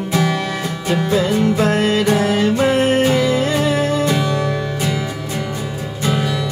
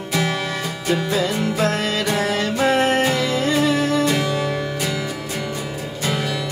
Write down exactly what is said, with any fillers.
จะเป็นไปได้ไหม